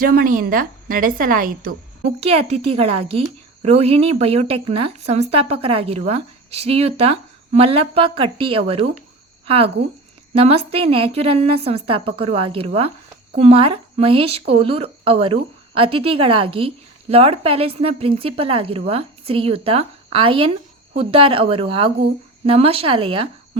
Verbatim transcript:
ವಿಜೃಂಭಣೆಯಿಂದ ನಡೆಸಲಾಯಿತು. ಮುಖ್ಯ ಅತಿಥಿಗಳಾಗಿ ರೋಹಿಣಿ ಬಯೋಟೆಕ್ನ ಸಂಸ್ಥಾಪಕರಾಗಿರುವ ಶ್ರೀಯುತ ಮಲ್ಲಪ್ಪ ಕಟ್ಟಿ ಅವರು ಹಾಗೂ ನಮಸ್ತೆ ನ್ಯಾಚುರಲ್ನ ಸಂಸ್ಥಾಪಕರು ಆಗಿರುವ ಕುಮಾರ್ ಮಹೇಶ್ ಕೋಲೂರ್ ಅವರು ಅತಿಥಿಗಳಾಗಿ ಲಾರ್ಡ್ ಪ್ಯಾಲೇಸ್ನ ಪ್ರಿನ್ಸಿಪಲ್ ಆಗಿರುವ ಶ್ರೀಯುತ ಆಯನ್ ಹುದ್ದಾರ್ ಅವರು ಹಾಗೂ ನಮ್ಮ ಶಾಲೆಯ